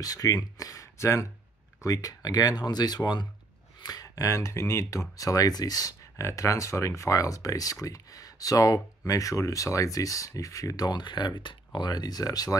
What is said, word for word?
screen. Then click again on this one, and we need to select this uh, transferring files basically. So make sure you select this if you don't have it already there. Select